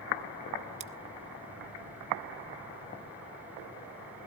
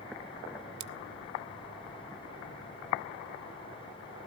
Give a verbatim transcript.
(no speech)